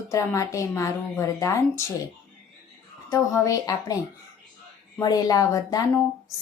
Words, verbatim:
પુત્ર માટે મારું વરદાન છે। તો હવે આપણે મળેલા વરદાનો